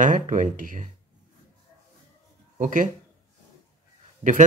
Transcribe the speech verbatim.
Twenty है। Okay, difference